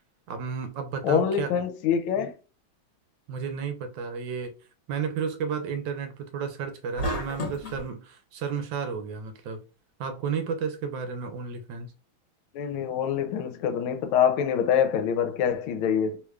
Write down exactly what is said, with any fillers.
अब अब बताओ ओनली क्या। फैंस ये क्या है? मुझे नहीं पता ये। मैंने फिर उसके बाद इंटरनेट पे थोड़ा सर्च करा तो मैं मतलब शर्म शर्मशार हो गया मतलब। आपको नहीं पता इसके बारे में ओनली फैंस? नहीं नहीं, ओनली फैंस का तो नहीं पता, आप ही ने बताया पहली बार, क्या चीज है ये?